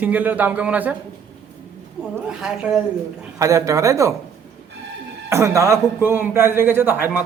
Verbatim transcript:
সিঙ্গেলের দাম কেমন আছে? হাজার টাকা, তাই তো? দাদা খুব কম প্রাইস রেখেছে তো,